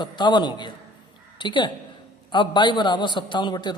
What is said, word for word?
सत्तावन हो गया। ठीक है, अब बाई बराबर सत्तावन बटे